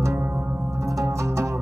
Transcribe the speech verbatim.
(no speech)